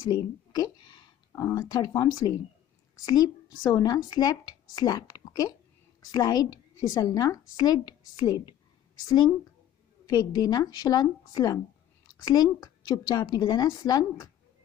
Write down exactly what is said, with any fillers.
slain. Okay, uh, third form slain. Sleep, sona, slept, slept. Okay, slide, फिसलना, slid, slid. Sling, फेंक देना, slung, slung. Slink, चुपचाप निकल जाना, slunk,